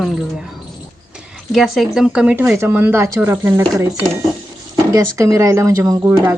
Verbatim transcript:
घेऊया. गॅस एकदम कमी ठेवायचा, मंद आचेवर आपल्याला करायचं आहे. गॅस कमी राहिला म्हणजे मग गूळ डाग